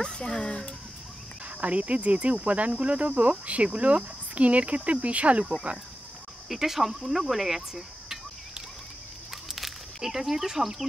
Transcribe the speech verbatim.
আর এতে যে যে উপাদানগুলো দেবো সেগুলো স্কিনের ক্ষেত্রে বিশাল উপকার। এটা সম্পূর্ণ গলে গেছে। এটা যেহেতু সম্পূর্ণ